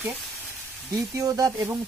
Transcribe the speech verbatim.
আজকে দ্বিতীয় দাঁত এবং